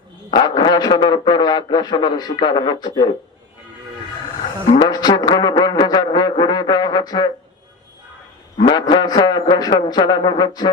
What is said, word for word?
আগ্রাসনের পরে আগ্রাসনের শিকার হচ্ছে। মসজিদগুলো বন্ধুজার দিয়ে ঘুরিয়ে দেওয়া হচ্ছে, মাদ্রাসায় আগ্রাসন চালানো হচ্ছে।